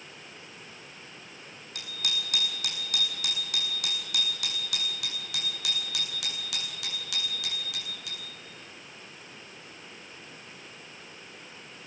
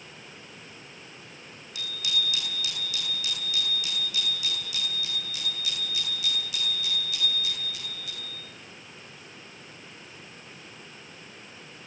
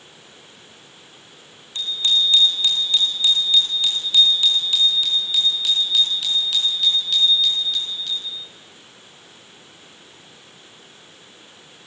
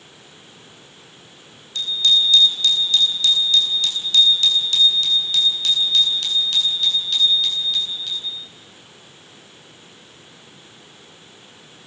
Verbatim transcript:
(no speech)